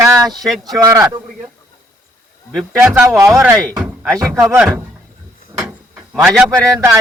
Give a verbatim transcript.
शेत शिवारात बिबट्याचा वावर आहे अशी खबर माझ्यापर्यंत